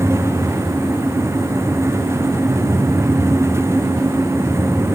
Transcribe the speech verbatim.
(no speech)